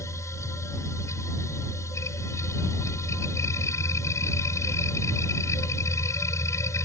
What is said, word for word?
(no speech)